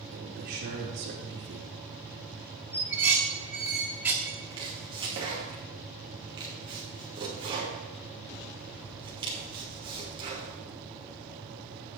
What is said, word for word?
Sure, that's certainly.